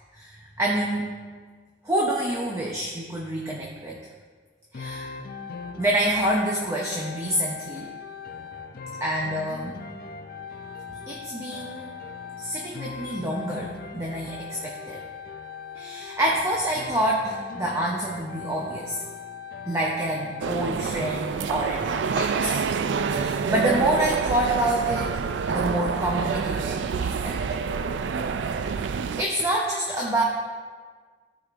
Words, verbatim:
I mean, who do you wish you could reconnect with? When I heard this question recently, and um, it's been sitting with me longer than I expected. At first, I thought the answer would be obvious, like an old friend or an ex. But the more I thought about it, the more complicated. It's not just about